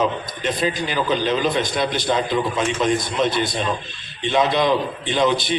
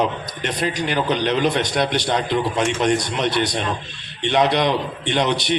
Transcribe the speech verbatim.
Definitely నేను ఒక level of established actor ఒక పది పది సినిమాలు చేశాను. ఇలాగా ఇలా వచ్చి